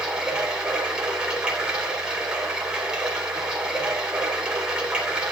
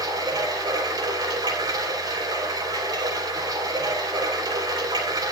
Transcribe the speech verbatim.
(no speech)